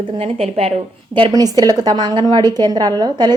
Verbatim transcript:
తెలిపారు. గర్భిణీ స్త్రీలకు తమ అంగన్వాడీ కేంద్రాలలో తల్లి